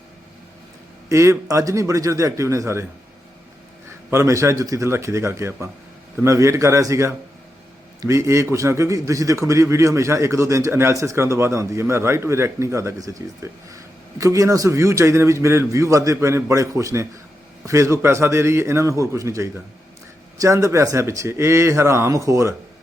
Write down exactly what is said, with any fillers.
ਇਹ ਅੱਜ ਨਹੀਂ ਬੜੇ ਚਿਰ ਦੇ ਐਕਟਿਵ ਨੇ ਸਾਰੇ, ਪਰ ਹਮੇਸ਼ਾ ਜੁੱਤੀ ਥੱਲੇ ਰੱਖੀ ਦੇ ਕਰਕੇ ਆਪਾਂ। ਤੇ ਮੈਂ ਵੇਟ ਕਰ ਰਿਹਾ ਸੀਗਾ ਵੀ ਇਹ ਕੁਛ ਨਾ, ਕਿਉਂਕਿ ਤੁਸੀਂ ਦੇਖੋ ਮੇਰੀ ਵੀਡੀਓ ਹਮੇਸ਼ਾ ਇੱਕ ਦੋ ਦਿਨ 'ਚ ਐਨਾਲਿਸਿਸ ਕਰਨ ਤੋਂ ਬਾਅਦ ਆਉਂਦੀ ਹੈ। ਮੈਂ ਰਾਈਟ ਵੇ ਰਿਐਕਟ ਨਹੀਂ ਕਰਦਾ ਕਿਸੇ ਚੀਜ਼ 'ਤੇ, ਕਿਉਂਕਿ ਇਹਨਾਂ ਨੂੰ ਵਿਊ ਚਾਹੀਦੇ ਨੇ, ਵਿੱਚ ਮੇਰੇ ਵਿਊ ਵੱਧਦੇ ਪਏ ਨੇ, ਬੜੇ ਖੁਸ਼ ਨੇ, ਫੇਸਬੁੱਕ ਪੈਸਾ ਦੇ ਰਹੀ ਹੈ, ਇਹਨਾਂ ਨੂੰ ਹੋਰ ਕੁਛ ਨਹੀਂ ਚਾਹੀਦਾ। ਚੰਦ ਪੈਸਿਆਂ ਪਿੱਛੇ ਇਹ ਹਰਾਮ ਖੋਰ